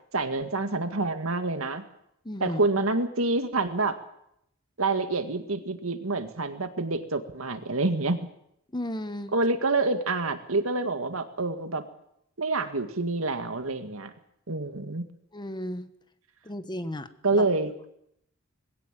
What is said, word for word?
จ่ายเงินจ้างฉันแพงมากเลยนะแต่คุณมานั่งจี้ฉันแบบรายละเอียดยิบยิบยิบยิบเหมือนฉันแบบเป็นเด็กจบใหม่อะไรอย่างเงี้ยโอ้ลิก็เลยอึดอัดลิก็เลยบอกว่าแบบเออแบบไม่อยากอยู่ที่นี่แล้วอะไรอย่างเงี้ยอืมอืมจริงๆอ่ะก็เลย